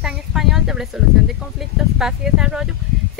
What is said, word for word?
está en español de resolución de conflictos, paz y desarrollo,